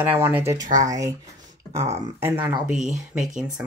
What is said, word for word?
that I wanted to try. Um, and then I'll be making some